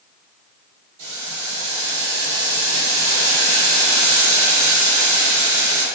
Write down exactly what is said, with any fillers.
(no speech)